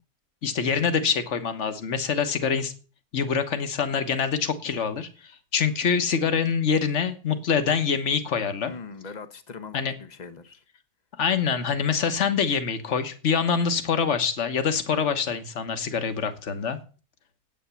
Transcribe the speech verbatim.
İşte yerine de bir şey koyman lazım. Mesela sigarayı bırakan insanlar genelde çok kilo alır. Çünkü sigaranın yerine mutlu eden yemeği koyarlar. Hmm, böyle atıştırmalık Hani gibi şeyler. aynen, hani mesela sen de yemeği koy. Bir yandan da spora başla ya da spora başlar insanlar sigarayı bıraktığında.